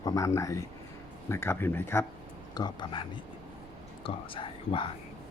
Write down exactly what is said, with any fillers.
ประมาณไหนนะครับเห็นไหมครับก็ประมาณนี้ก็ใส่วาง